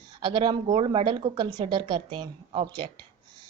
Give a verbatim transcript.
अगर हम gold medal को कंसिडर करते हैं ऑब्जेक्ट,